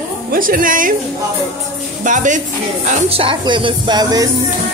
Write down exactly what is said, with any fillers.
What's your name? Bobbits. I'm Chocolate, Miss Bobbits.